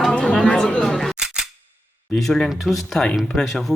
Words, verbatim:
정말 맛있습니다. 미슐랭 투스타 임프레션 후